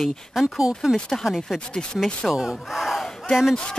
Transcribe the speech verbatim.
and called for Mr Hunniford's dismissal. Demonstrators